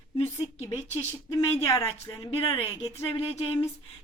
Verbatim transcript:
müzik gibi çeşitli medya araçlarını bir araya getirebileceğimiz